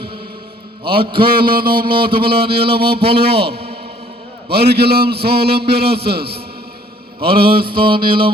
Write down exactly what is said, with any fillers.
Akko'li nomli oti bilan Elaman polvon bir gilam solim berasiz. Qirg'iziston Elaman